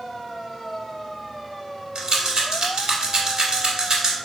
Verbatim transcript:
(no speech)